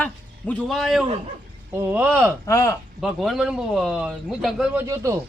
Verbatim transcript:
હું જોવા આવ્યો હું. ઓહો હા ભગવાન મને હું જંગલમાં જોતો